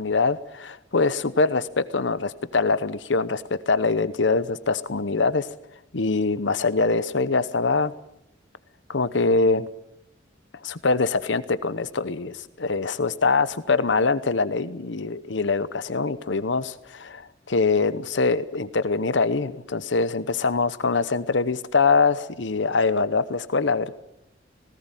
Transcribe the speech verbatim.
comunidad, pues súper respeto, ¿no? Respetar la religión, respetar la identidad de estas comunidades. Y más allá de eso, ella estaba como que súper desafiante con esto y es- eso está súper mal ante la ley y, y la educación y tuvimos que, no sé, intervenir ahí. Entonces empezamos con las entrevistas y a evaluar la escuela, a ver